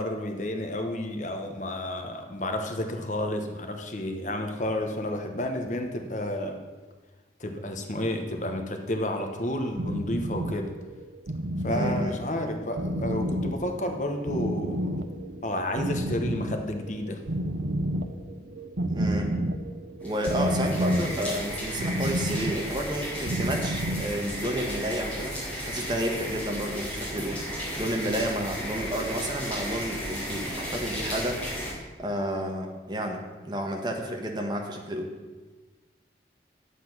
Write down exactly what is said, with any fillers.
بيضايقني قوي، او ما ما بعرفش اذاكر خالص، ما بعرفش اعمل خالص، وانا بحبها نسبيا تبقى تبقى اسمه ايه، تبقى مترتبة على طول ونضيفة وكده. فمش عارف بقى، وكنت بفكر برضو. اه عايز اشتري مخدة جديدة. امم واه صحيح برضه انت نسينا حوار السرير، انت برضه ممكن تماتش آه، لون الملاية او كده، بس ده هيفرق جدا برضه في شكل ايه، لون الملاية مع لون الارض مثلا مع لون البيت. اعتقد دي حاجة آه يعني لو عملتها تفرق جدا معاك في شكل الأوضة.